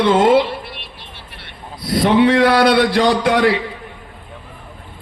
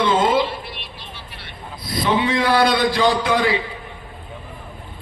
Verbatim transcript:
ಸಂವಿಧಾನದ ಜವಾಬ್ದಾರಿ